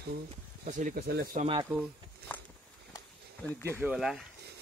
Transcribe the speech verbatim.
कसैले कसैले समाएको पनि देख्यो होला।